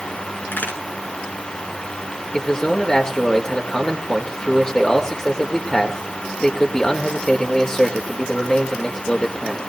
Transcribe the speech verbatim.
If a zone of asteroids had a common point through which they all successively passed, they could be unhesitatingly asserted to be the remains of an exploded planet.